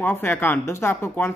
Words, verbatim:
Of account. दोस्तों आपको कौन